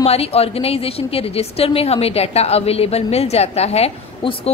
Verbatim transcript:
हमारी ऑर्गेनाइजेशन के रजिस्टर में हमें डाटा अवेलेबल मिल जाता है, उसको